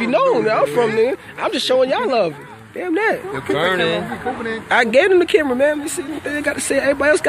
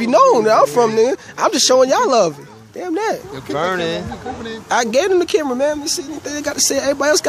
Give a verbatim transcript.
You know, I'm from there. I'm just showing y'all love it. Damn that. I gave him the camera, man. Let me see anything they got to say. Everybody else got